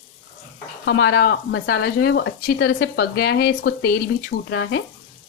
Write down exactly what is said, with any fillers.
हमारा मसाला जो है वो अच्छी तरह से पक गया है, इसको तेल भी छूट रहा है।